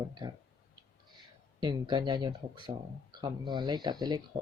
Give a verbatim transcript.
ครับหนึ่งกันยายนหกสองคำนวณเลขดับด้วยเลขหก